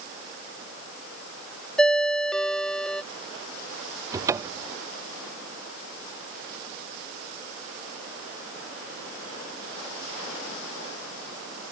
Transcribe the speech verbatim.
(no speech)